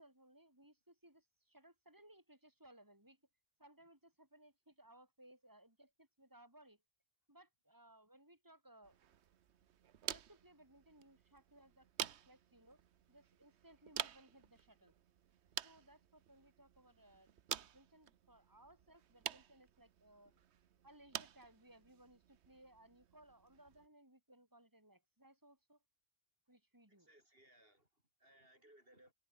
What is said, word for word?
itself only, we used to see this shadow, suddenly it reaches to our level. We sometimes it just happen, it hit our face, uh, it gets hits with our body. But uh, when we talk, uh, just to play badminton, you have to have that reflex, you know, just instantly move and hit the shuttle. So that's what when we talk about uh, badminton for ourselves, badminton is like uh, a leisure time we everyone used to play, and you call on the other hand we can call it an exercise also, which we do. Exercise, yeah, I agree with that.